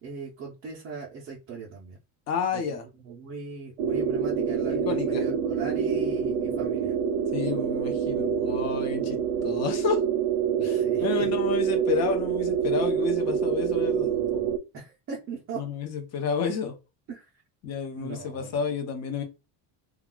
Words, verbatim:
eh, conté esa, esa historia también, Ah, que fue ya. como muy, muy emblemática en, la- en el Icónica. periodo escolar y, y familiar. Sí, me imagino. Ay, qué chistoso. Bueno, no Sí. me hubiese esperado, no me hubiese esperado que hubiese pasado eso, la verdad, tampoco. No No, me hubiese esperado eso. Ya me hubiese no. pasado y yo también.